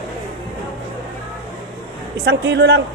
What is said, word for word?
Isang kilo lang.